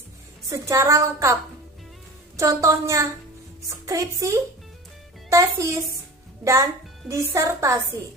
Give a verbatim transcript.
secara lengkap. Contohnya skripsi, tesis, dan disertasi.